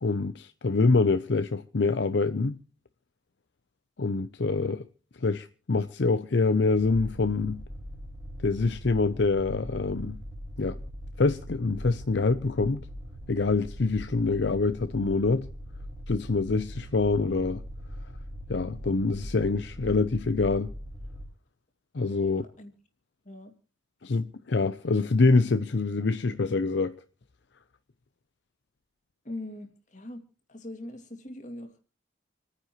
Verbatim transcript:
Und da will man ja vielleicht auch mehr arbeiten. Und äh, vielleicht macht es ja auch eher mehr Sinn von der Sicht jemand, der ähm, ja, fest, einen festen Gehalt bekommt, egal jetzt wie viele Stunden er gearbeitet hat im Monat, ob es jetzt hundertsechzig waren oder ja, dann ist es ja eigentlich relativ egal. Also, Ja. also ja, also für den ist ja beziehungsweise wichtig, besser gesagt. Mm, ja, also ich meine, es ist natürlich irgendwie auch